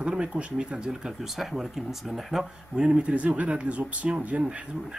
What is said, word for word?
يقدر ما يكونش المثال ديالك كالكول صحيح، ولكن بالنسبه لنا حنا بغينا نميتريزيو غير هاد لي زوبسيون ديال